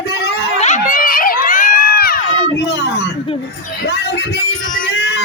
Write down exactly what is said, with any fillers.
Wow, kita